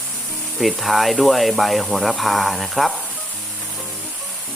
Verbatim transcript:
ปิดท้ายด้วยใบโหระพานะครับ